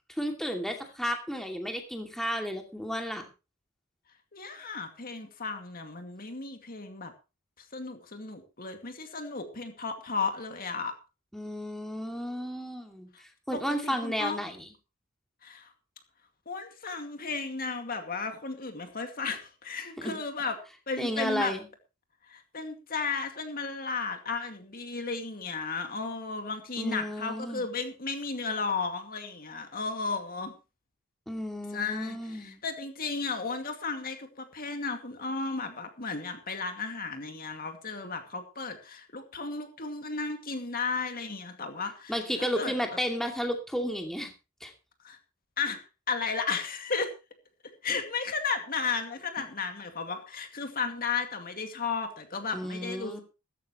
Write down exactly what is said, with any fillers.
เพิ่งตื่นได้สักพักหนึ่งอะยังไม่ได้กินข้าวเลยแล้วคุณอ้วนล่ะเนี่ยหาเพลงฟังเนี่ยมันไม่มีเพลงแบบสนุกสนุกเลยไม่ใช่สนุกเพลงเพราะเพราะเลยอ่ะอืมคุปกณอ้วนฟังติคุณอ้อแนวไหนอ้วนฟังเพลงแนวแบบว่าคนอื่นไม่ค่อยฟังคือแบบเป็นเพลงอะไรเป็นแบบเป็นแจ๊สเป็นบัลลาด อาร์ แอนด์ บี อะไรอย่างเงี้ยโอ้บางทีอืหนักเข้าก็คือไม่มไม่มีเนื้อร้องอะไรอย่างเงี้ยโอ้ อืใช่มแต่จริงๆอ่ะโอนก็ฟังได้ทุกประเภทนะคุณอ้อมแบบแบบเหมือนอย่างไปร้านอาหารอย่างเงี้ยเราเจอแบบเขาเปิดลูกทุ่งลูกทุ่งก็นั่งกินได้อะไรอย่างเงี้ยแต่ว่าบางทีก็ลุกถ้าเกิดแบบขึ้นมาเต้นบ้างถ้าลูกทุ่งอย่างเงี้ยอ่ะอะไรล่ะไม่ขนาดนั้นไม่ขนาดนั้นหมายความว่าคือฟังได้แต่ไม่ได้ชอบแต่ก็แบอืบไม่ได้รู้ม